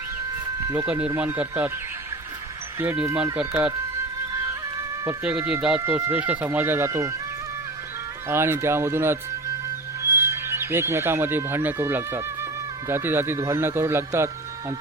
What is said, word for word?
लोक निर्माण करतात ते निर्माण करतात. प्रत्येकाची जात तो श्रेष्ठ समजला जातो आणि त्यामधूनच एकमेकांमध्ये भांडणं करू लागतात. जाती जातीत भांडणं करू लागतात